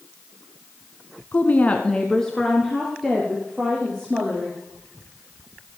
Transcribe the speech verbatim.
Pull me out, neighbours, for I am half dead with fright and smothering.